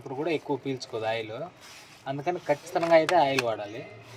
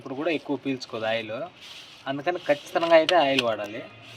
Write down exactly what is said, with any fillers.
ఇప్పుడు కూడా ఎక్కువ పీల్చుకోదు ఆయిల్, అందుకని ఖచ్చితంగా అయితే ఆయిల్ వాడాలి.